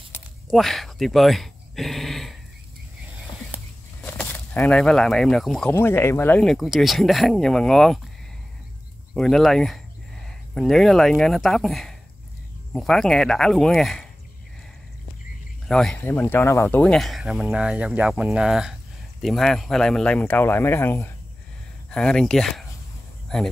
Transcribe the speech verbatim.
Wow, tuyệt vời. Ăn đây phải làm em là không khủng cho em, mà lớn này cũng chưa xứng đáng nhưng mà ngon. Ui nó lên, mình nhớ nó lên nghe nó táp nè, một phát nghe đã luôn á nha. Rồi để mình cho nó vào túi nha, rồi mình dọc dọc mình tìm hang, với lại mình lên mình câu lại mấy cái hang hang ở bên kia. Hang đẹp